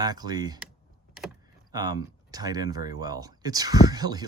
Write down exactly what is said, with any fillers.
exactly um, tied in very well. It's really